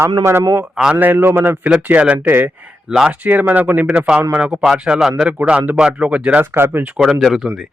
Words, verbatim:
ఫామ్ను మనము ఆన్లైన్లో మనం ఫిలప్ చేయాలంటే లాస్ట్ ఇయర్ మనకు నింపిన ఫామ్ మనకు పాఠశాలలో అందరికి కూడా అందుబాటులో ఒక జిరాక్స్ కాపీ ఉంచుకోవడం జరుగుతుంది.